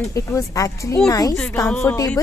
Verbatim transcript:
It was actually nice, comfortable.